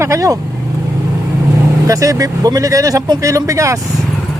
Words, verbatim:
na kayo. Kasi bumili kayo ng sampung kilong bigas.